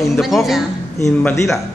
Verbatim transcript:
In the Manila. Province? In Manila.